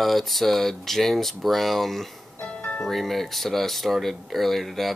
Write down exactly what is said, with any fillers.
Uh, it's a James Brown remix that I started earlier today.